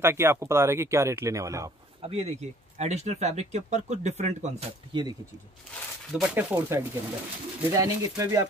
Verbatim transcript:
ताकि आपको पता रहे कि क्या रेट लेने वाले हाँ। आप अब ये देखिए एडिशनल फैब्रिक के ऊपर कुछ डिफरेंट कॉन्सेप्ट, ये देखिए चीजें, दुपट्टे फोर साइड के अंदर डिजाइनिंग, इसमें भी आपको